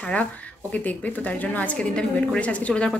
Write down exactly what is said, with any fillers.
সারা ওকে দেখবে, তো তার জন্য আজকে দিনটা আমি ওয়েট করেছি। আজকে চলে যাওয়ার